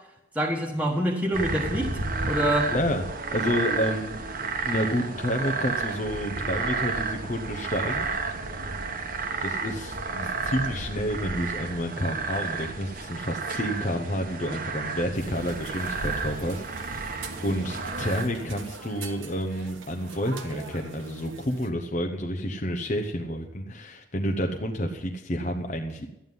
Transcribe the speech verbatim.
sage ich jetzt mal, hundert Kilometer fliegt? Oder? Ja, also ähm, in einer guten Time kannst du so drei Meter die Sekunde steigen. Das ist ziemlich schnell, wenn du es einfach mal in Kilometer pro Stunde umrechnest. Das sind fast zehn Kilometer pro Stunde, die du einfach an vertikaler Geschwindigkeit drauf hast. Und Thermik kannst du ähm, an Wolken erkennen, also so Cumuluswolken, so richtig schöne Schäfchenwolken. Wenn du da drunter fliegst, die haben eigentlich